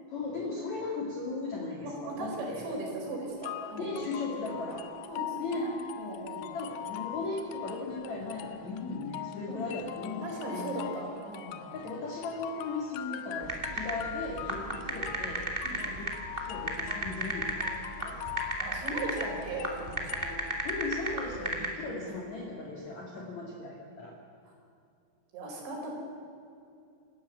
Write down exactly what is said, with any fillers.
そう、でもそれが普通じゃないでま、すか。ま、確かにだって、そうでしたそうでした。あね、の就職だから。そうですね。もう、多分ごねんとかろくねんぐらい前だったら日本もね、それぐらいだと思うんで確かにそうすよ。だった。うん。だって私が東京に住んでた時代で、塾一人で、そうですね、さんぜんえんとか。あ、そんなにしたっけ？うん、そうですよ。いっキロでさんえんとかでしたよ。秋田小町ぐらいだったら。安かった